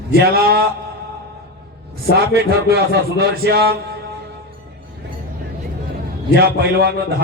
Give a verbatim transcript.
ज्याला सामील ठरतोय असा सुदर्शन ज्या पैलवान